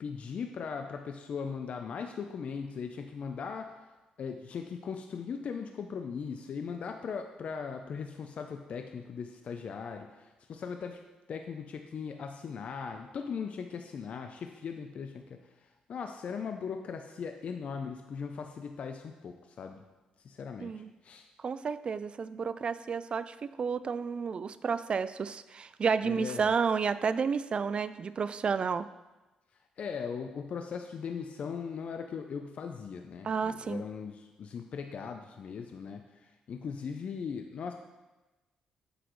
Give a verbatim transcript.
pedir para a pessoa mandar mais documentos, aí tinha que mandar, é, tinha que construir o termo de compromisso, aí mandar para o responsável técnico desse estagiário, o responsável técnico tinha que assinar, todo mundo tinha que assinar, a chefia da empresa tinha que... Nossa, era uma burocracia enorme, eles podiam facilitar isso um pouco, sabe? Sinceramente. Hum, com certeza, essas burocracias só dificultam os processos de admissão é. e até demissão, né, de profissional. É, o, o processo de demissão não era que eu, eu que fazia, né? Ah, sim. Eram os, os empregados mesmo, né? Inclusive, nós